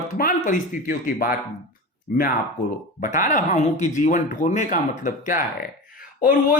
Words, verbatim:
वर्तमान परिस्थितियों की बात मैं आपको बता रहा हूं कि जीवन ढोने का मतलब क्या है, और वो